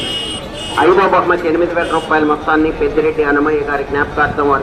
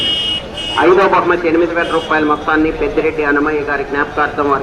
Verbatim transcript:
ఐదో బహుమతి ఎనిమిది వేల రూపాయల మొత్తాన్ని పెద్దిరెడ్డి అన్నమయ్య గారి జ్ఞాపకార్థం